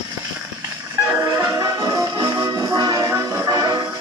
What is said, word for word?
(no speech)